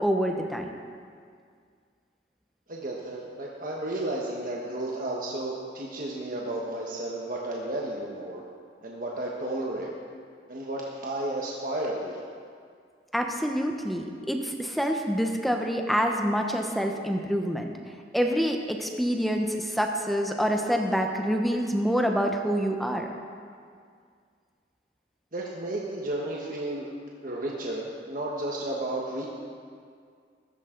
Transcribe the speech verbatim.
over the time. I get that. Like I'm realizing that growth also teaches me about myself, what I value more, and what I tolerate, and what I aspire to. Absolutely. It's self discovery as much as self improvement. Every experience, success, or a setback reveals more about who you are. That make the journey feel richer, not just about reaching.